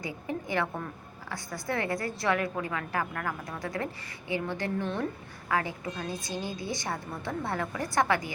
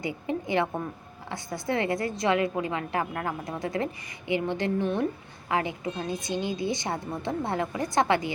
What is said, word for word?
দেখবেন এরকম আস্তে আস্তে হয়ে গেছে। জলের পরিমাণটা আপনারা আমাদের মতো দেবেন। এর মধ্যে নুন আর একটুখানি চিনি দিয়ে স্বাদ মতন ভালো করে চাপা দিয়ে